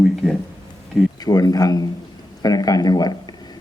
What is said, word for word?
มีเกียรติที่ชวนทางธนาคารจังหวัด